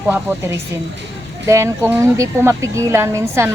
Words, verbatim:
kuha po tirisin. Then kung hindi po mapigilan, minsan